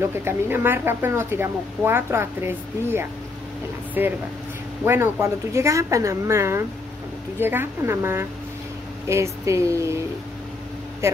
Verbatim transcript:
Lo que camina más rápido nos tiramos cuatro a tres días en la selva. Bueno, cuando tú llegas a Panamá, cuando tú llegas a Panamá, este, te